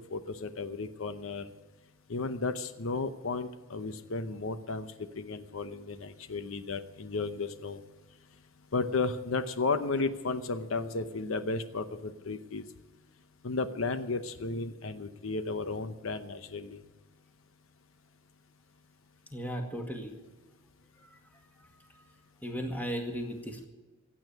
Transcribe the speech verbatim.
photos at every corner. Even that's no point. uh, We spend more time sleeping and falling than actually that enjoying the snow. But uh, that's what made it fun. Sometimes I feel the best part of a trip is when the plan gets ruined and we create our own plan naturally. Yeah, totally. Even I agree with this